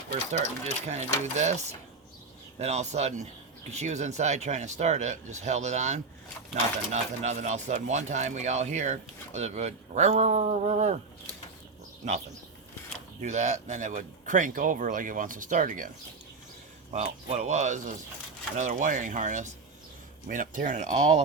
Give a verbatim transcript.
we're starting to just kind of do this. Then all of a sudden, because she was inside trying to start it, just held it on. Nothing, nothing, nothing. All of a sudden, one time we all hear, it would, nothing. Do that, then it would crank over like it wants to start again. Well, what it was is another wiring harness. We ended up tearing it all